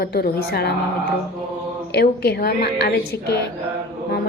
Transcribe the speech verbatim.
હતો રોહિશાળામાં મિત્રો. એવું કહેવામાં આવે છે કે